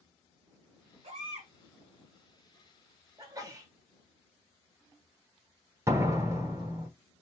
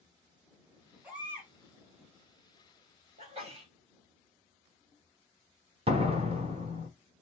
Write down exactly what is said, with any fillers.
(no speech)